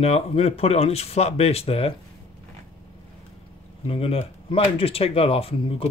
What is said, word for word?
Now I'm going to put it on its flat base there, and I'm going to, I might even just take that off and we'll go